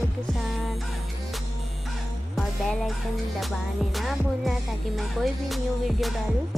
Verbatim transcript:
notification और bell icon दबाने ना भूलना ताकि मैं कोई भी न्यू वीडियो डालूँ